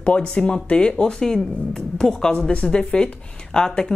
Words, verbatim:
pode se manter ou se, por causa desses defeitos, a tecnologia